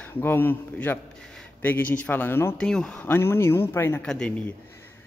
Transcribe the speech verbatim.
igual eu já peguei gente falando, eu não tenho ânimo nenhum pra ir na academia.